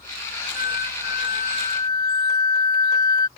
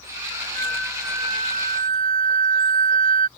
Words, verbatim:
(no speech)